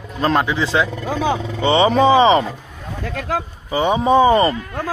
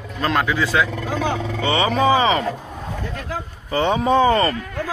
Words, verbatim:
Mati dice. Oh, mom. Oh, mom.